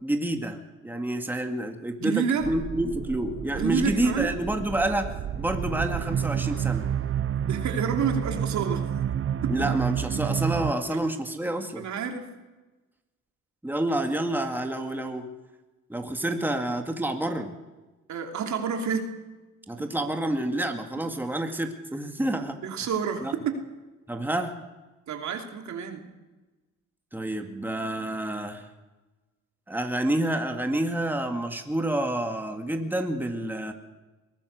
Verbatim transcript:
جديدة، يعني سهل اديتك جديدة؟ كلو في كلو، يعني مش جديدة جديدة كمان؟ يعني برضه بقى لها برضه بقى لها خمسة وعشرين سنة. يا رب ما تبقاش أصالة. لا ما مش أصالة، أصالة أصالة مش مصرية ما أصلا. أنا عارف. يلا يلا، لو لو لو خسرت هتطلع بره. أه هطلع بره فين؟ هتطلع بره من اللعبة خلاص، وابقى أنا كسبت. يا خسارة. يلا. طب ها، طب عايز كلو كمان. طيب آه، أغانيها أغانيها مشهورة جدا بال